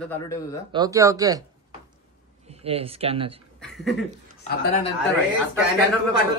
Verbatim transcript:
चालू ठेव तुझा. Okay okay. ए स्कॅनर आता ना नंतर स्कॅनर